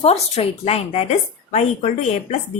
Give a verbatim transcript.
for straight line, that is y equal to a plus b